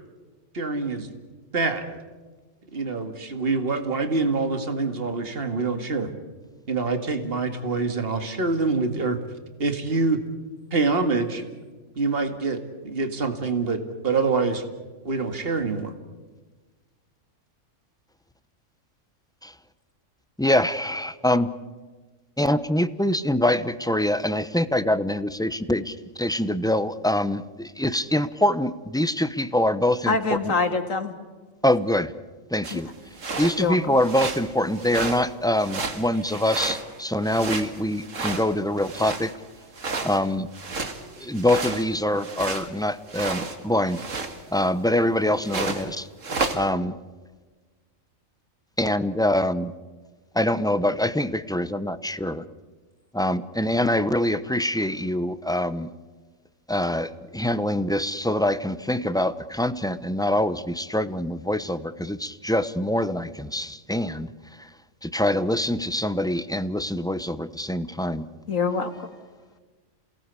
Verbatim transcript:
sharing is bad. You know, we why be involved with something that's always sharing? We don't share. You know, I take my toys and I'll share them with, or if you pay homage, you might get get something, but but otherwise we don't share anymore. Yeah. Um, Anne, can you please invite Victoria? And I think I got an invitation, invitation to Bill. Um, it's important. These two people are both important. I've invited them. Oh, good. Thank you. These two people are both important. They are not um, ones of us. So now we, we can go to the real topic. Um, both of these are, are not um, blind, uh, but everybody else in the room is. Um, and um, I don't know about, I think Victor is, I'm not sure. Um, and Anne, I really appreciate you um, uh, handling this so that I can think about the content and not always be struggling with voiceover, because it's just more than I can stand to try to listen to somebody and listen to voiceover at the same time. You're welcome.